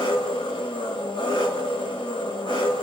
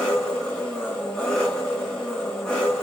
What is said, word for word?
(no speech)